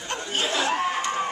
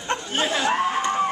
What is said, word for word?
Yeah.